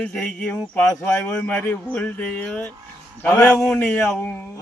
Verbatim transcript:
થઈ ગઈ, હું પાછો આવ્યો, મારી ભૂલ થઈ ગઈ, હવે હું નહીં આવું.